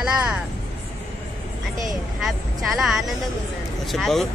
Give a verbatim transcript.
చాలా అంటే చాలా ఆనందంగా ఉన్నాను.